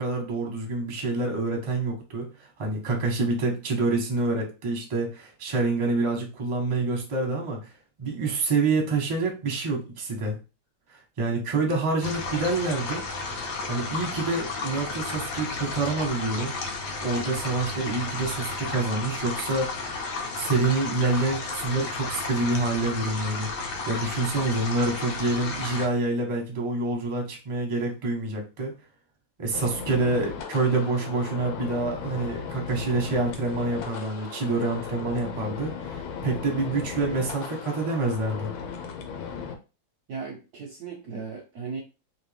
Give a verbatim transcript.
kadar doğru düzgün bir şeyler öğreten yoktu. Hani Kakashi bir tek Chidori'sini öğretti. İşte Sharingan'ı birazcık kullanmayı gösterdi ama bir üst seviyeye taşıyacak bir şey yok ikisi de. Yani köyde harcanıp giderlerdi. Hani iyi ki de Naruto Sasuke'yi kurtaramadı diyorum. Orada savaşları iyi ki de Sasuke kazanmış. Yoksa serinin ilerleyen kısımları çok sıkıcı bir hale bürünüyordu. Ya düşünsene, Naruto diyelim Jiraiya ile belki de o yolculuğa çıkmaya gerek duymayacaktı. E Sasuke de köyde boş boşuna bir daha hani Kakashi ile şey antrenmanı yapardı. Yani Chidori antrenmanı yapardı. Pek de bir güç ve mesafe kat edemezlerdi. Ya kesinlikle hani